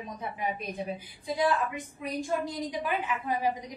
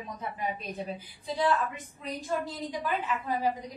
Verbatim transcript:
মধ্যে আপনারা পেয়ে যাবেন। সেটা আপনি স্ক্রিনশট নিয়ে নিতে পারেন। এখন আমি আপনাদেরকে